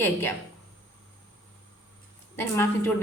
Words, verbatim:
വയ്ക്കാം. Then magnitude